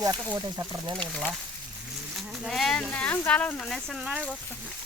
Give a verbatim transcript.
ఎక్కడ పోతాయి చెప్పరు నేను ఇట్లా నేను కాలం నేను చిన్నగా వస్తున్నాను